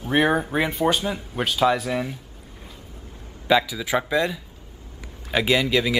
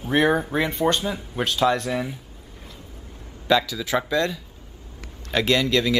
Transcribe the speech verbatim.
rear reinforcement, which ties in back to the truck bed, again giving it